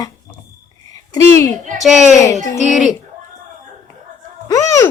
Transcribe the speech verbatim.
Три, четыре.